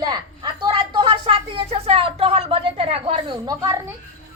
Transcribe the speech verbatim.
आ तोरा तोहर साथी जे छै से टहल बजैते रहे घर में नौकरनी